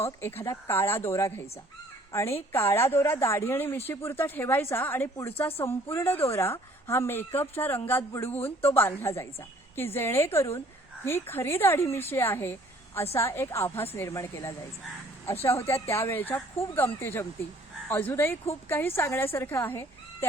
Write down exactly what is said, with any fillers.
मग एखादा काळा दोरा घ्यायचा आणि काळा दोरा दाढी आणि मिशीपुरता ठेवायचा आणि पुढचा संपूर्ण दोरा हा मेकअपच्या रंगात बुडवून तो बांधला जायचा की जेणेकरून ही खरी दाढी मिशी आहे असा एक आभास निर्माण केला जायचा. अशा होत्या त्यावेळेच्या खूप गमती जमती. अजूनही खूप काही सांगण्यासारखं आहे.